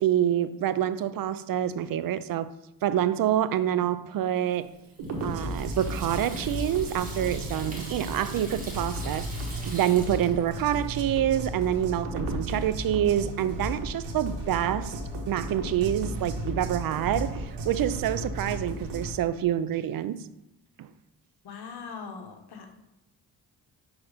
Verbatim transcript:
the red lentil pasta is my favorite. So red lentil, and then I'll put uh, ricotta cheese after it's done. You know, after you cook the pasta, then you put in the ricotta cheese, and then you melt in some cheddar cheese, and then it's just the best mac and cheese like you've ever had, which is so surprising because there's so few ingredients.